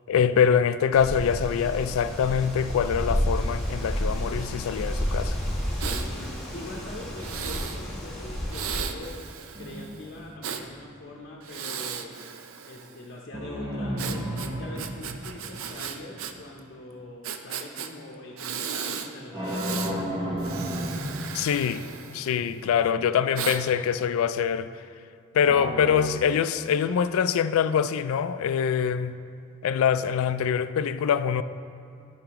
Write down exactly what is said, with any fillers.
Eh, pero en este caso ella sabía exactamente cuál era la forma en, en la que iba a morir si salía de su casa. Creía que iba a morir de una forma, pero este, lo hacía de otra. Que a veces no sé si es cuando sale como el Sí, sí, claro, yo también pensé que eso iba a ser, pero, pero s- ellos, ellos muestran siempre algo así, ¿no? Eh, en las, en las anteriores películas uno